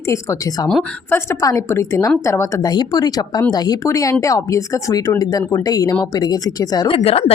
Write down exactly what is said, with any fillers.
తీసుకొచ్చేసాము. First panipuri తిన్నాం, తర్వాత దహీపూరి చెప్పాం. దహీపూరి అంటే ఆబ్వియస్గా స్వీట్ ఉండిద్ది అనుకుంటే ఈయనేమో పెరిగేసి ఇచ్చేసారు. దగ్గర